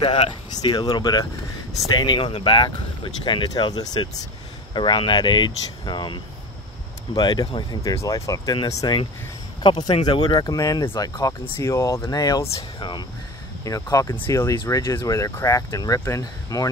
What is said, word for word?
that. You see a little bit of staining on the back, which kind of tells us it's around that age. Um, but I definitely think there's life left in this thing. A couple things I would recommend is like caulk and seal all the nails. Um, you know, caulk and seal these ridges where they're cracked and ripping more